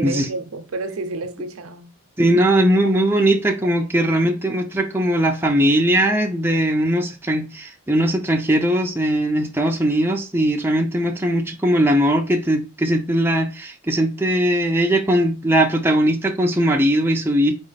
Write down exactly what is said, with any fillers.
de Sí, tiempo, pero sí, sí la he escuchado. sí, no, es muy, muy bonita, como que realmente muestra como la familia de unos, extran- de unos extranjeros en Estados Unidos y realmente muestra mucho como el amor que, te- que siente la, que siente ella con la protagonista con su marido y su hijo.